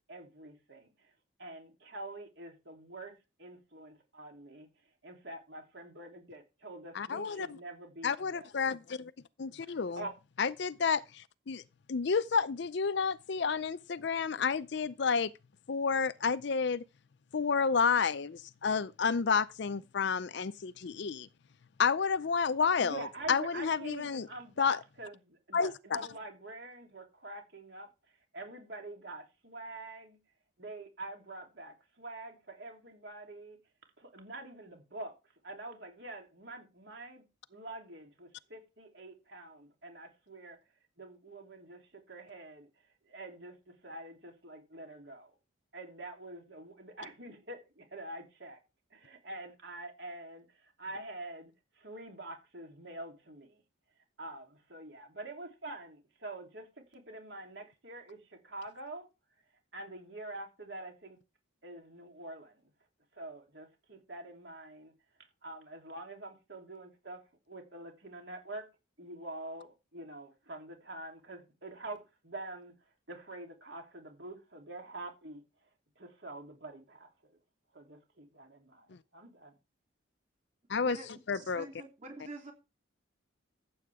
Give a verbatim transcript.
everything. And Kelly is the worst influence on me. In fact, my friend Bernadette told us I we would should have never be I would have together. grabbed everything too. Oh, I did that. You, you saw? Did you not see on Instagram? I did like four. I did four lives of unboxing from N C T E. I would have went wild. yeah, I, I wouldn't I have can't even even thought unbox because twice the, the that. librarians were cracking up. Everybody got swag. They, I brought back swag for everybody, pl- not even the books. And I was like, yeah, my my luggage was fifty-eight pounds. And I swear the woman just shook her head and just decided just like, let her go. And that was, the, I mean, and I checked. And I, and I had three boxes mailed to me. Um, so yeah, but it was fun. So just to keep it in mind, next year is Chicago. And the year after that, I think, is New Orleans. So just keep that in mind. Um, as long as I'm still doing stuff with the Latino Network, you all, you know, from the time, because it helps them defray the cost of the booth, so they're happy to sell the buddy passes. So just keep that in mind. I'm done. I was super broken. What is this?